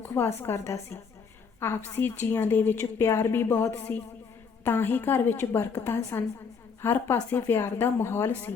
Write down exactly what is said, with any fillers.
ਵਾਸ ਕਰਦਾ ਸੀ। ਆਪਸੀ ਜੀਆਂ ਦੇ ਵਿੱਚ ਪਿਆਰ ਵੀ ਬਹੁਤ ਸੀ, ਤਾਂ ਹੀ ਘਰ ਵਿੱਚ ਬਰਕਤਾਂ ਸਨ। ਹਰ ਪਾਸੇ ਪਿਆਰ ਦਾ ਮਾਹੌਲ ਸੀ।